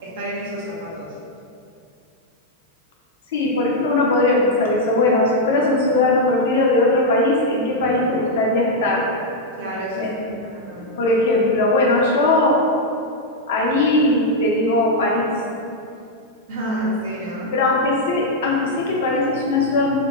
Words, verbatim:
estar en esos zapatos. Sí, por ejemplo, uno podría pensar eso. Bueno, si fueras un ciudadano promedio de otro país, ¿en qué país te gustaría estar? Claro, eso es. Por ejemplo, bueno, yo ahí te digo París. Ah, en serio. Pero aunque sé, aunque sé que París es una ciudad